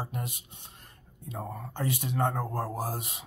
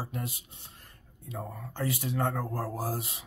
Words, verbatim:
darkness. You know, I used to not know who I was.